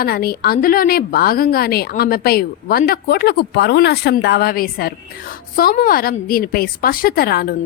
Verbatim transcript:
అని అందులోనే భాగంగానే ఆమెపై వంద కోట్లకు పరువు నష్టం దావా వేశారు. సోమవారం దీనిపై స్పష్టత రానుంది.